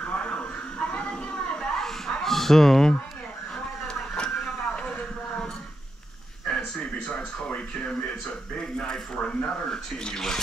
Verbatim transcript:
So. And see, besides Chloe Kim, it's a big night for another Team U S A.